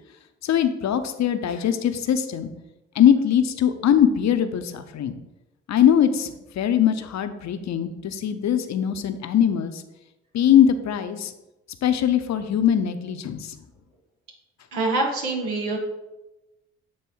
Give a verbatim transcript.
So it blocks their digestive system and it leads to unbearable suffering. I know it's very much heartbreaking to see these innocent animals paying the price, especially for human negligence. I have seen video